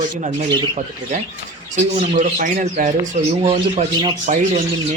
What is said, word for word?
நான் அது மாதிரி எதிர்பார்த்துட்ருக்கேன். ஸோ இவங்க நம்மளோட ஃபைனல் பேரு. ஸோ இவங்க வந்து பார்த்தீங்கன்னா ஃபைட் வந்து